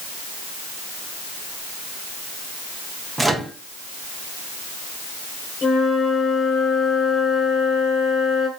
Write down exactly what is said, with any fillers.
(no speech)